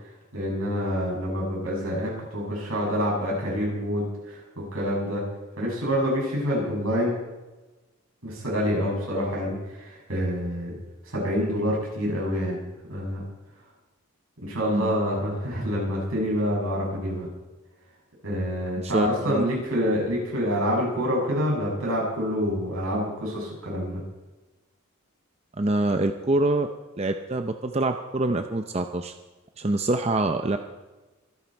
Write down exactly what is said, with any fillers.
لان انا لما ببقى زهقان كنت بخش اقعد العب بقى كارير مود والكلام ده. فنفسي برضه اجيب فيفا الاونلاين، بس غالية أوي بصراحة يعني. آه، سبعين دولار كتير أوي يعني. آه، إن شاء الله لما أبتدي بقى بعرف أجيبها. آه، ان أنت شاء أصلا الله. ليك في ليك في ألعاب الكورة وكده، ولا بتلعب كله ألعاب القصص والكلام ده؟ انا الكوره لعبتها، بطلت العب كوره من ألفين وتسعتاشر عشان الصراحه لا